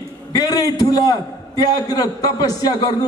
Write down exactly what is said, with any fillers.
धेरै ठुला त्याग र तपस्या गर्नु